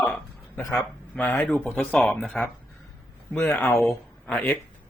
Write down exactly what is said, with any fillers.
นะครับมาให้ดูผลทดสอบนะครับเมื่อเอา อาร์ เอ็กซ์